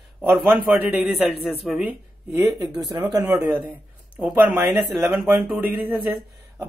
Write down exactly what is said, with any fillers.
और एक सौ चालीस डिग्री सेल्सियस पे भी ये एक दूसरे में कन्वर्ट हो जाते हैं। ऊपर minus eleven point two degree Celsius,